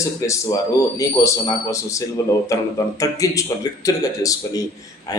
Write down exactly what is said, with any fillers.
యేసుక్రీస్తు వారు నీ కోసం నా కోసం సిలువలో తనను తను తగ్గించుకొని రిక్తునిగా చేసుకొని ఆయన